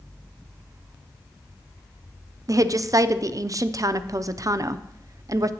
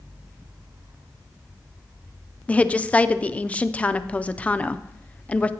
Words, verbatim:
They had just sighted the ancient town of Positano, and were